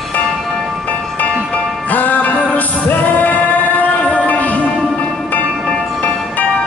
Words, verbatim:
I put a spell